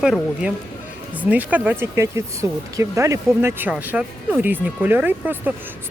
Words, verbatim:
паперові. Знижка двадцять п'ять відсотків. Далі повна чаша, ну різні кольори, просто